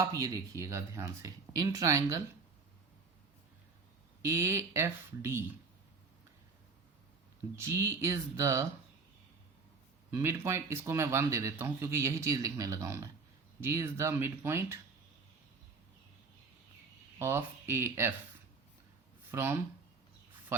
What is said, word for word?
आप ये देखिएगा ध्यान से, in triangle A F D G is the mid point, इसको मैं वन दे देता हूं क्योंकि यही चीज लिखने लगा हूं मैं, जी is the mid point of A F from